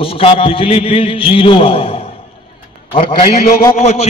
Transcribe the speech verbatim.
उसका बिजली bill zero आया और कई लोगों को